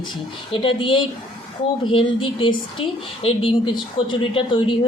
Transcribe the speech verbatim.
এটা দিয়েই খুব হেলদি টেস্টি এই ডিম কচুরিটা তৈরি হয়ে